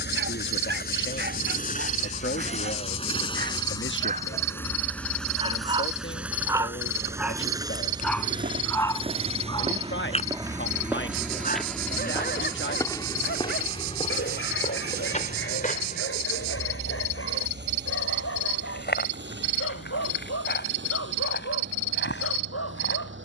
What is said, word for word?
is without shame, approach well the mischief maker, and insulting cold magic bell. A new pride upon the mice, and now new child.